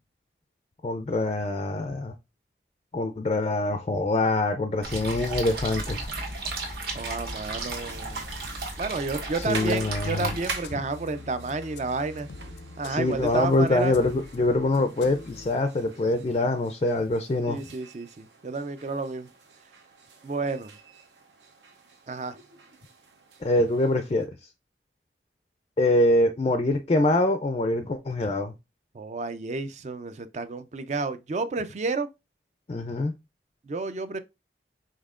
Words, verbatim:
Contra. Contra. Joda, contra cien elefantes. Oh, mano. Bueno, yo, yo también, sí, yo también, porque ajá, por el tamaño y la vaina. Ajá, sí, igual de todas maneras. Yo creo, yo creo que uno lo puede pisar, se le puede tirar, no sé, algo así, ¿no? Sí, sí, sí, sí. Yo también creo lo mismo. Bueno. Ajá. Eh, ¿tú qué prefieres? Eh, ¿morir quemado o morir congelado? Oh, Jason, eso está complicado. Yo prefiero, uh-huh. yo, yo prefiero